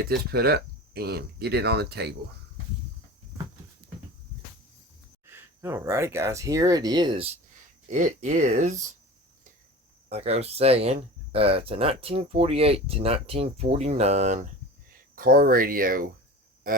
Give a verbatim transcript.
Get this put up and get it on the table. Alright guys, here it is. It is, like I was saying, uh, it's a nineteen forty-eight to nineteen forty-nine car radio.